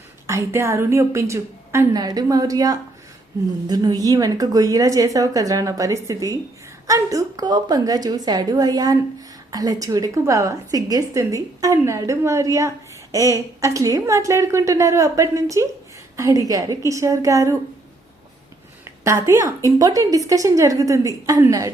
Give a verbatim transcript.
అయితే అరుని ఒప్పించు అన్నాడు మౌర్య. ముందు నుయ్యి వెనుక గొయ్యిలా చేసావు కదరా నా పరిస్థితి అంటూ కోపంగా చూశాడు అయాన్. అలా చూడకు బావా, సిగ్గేస్తుంది అన్నాడు మౌర్య. ఏ అసలేం మాట్లాడుకుంటున్నారు అప్పటి నుంచి అడిగారు కిషోర్ గారు. తాతయ్య ఇంపార్టెంట్ డిస్కషన్ జరుగుతుంది అన్నాడు